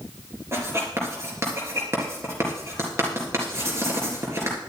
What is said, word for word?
(no speech)